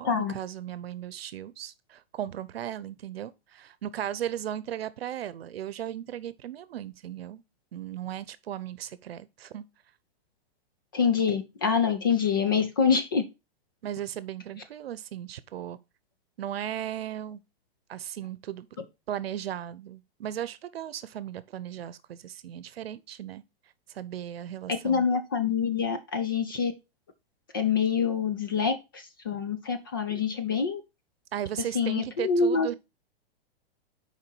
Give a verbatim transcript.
no Tá. caso minha mãe e meus tios, compram pra ela, entendeu? No caso, eles vão entregar pra ela. Eu já entreguei pra minha mãe, entendeu? Não é tipo amigo secreto. Entendi. Ah, não, entendi. É meio escondido. Mas esse é bem tranquilo, assim, tipo, não é assim, tudo planejado. Mas eu acho legal sua família planejar as coisas assim. É diferente, né? Saber a É que na relação. minha família a gente é meio dislexo, não sei a palavra, a gente é bem, Aí tipo vocês têm assim, é que ter tudo tudo.